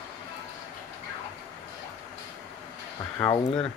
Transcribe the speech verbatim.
hồng nữa nè.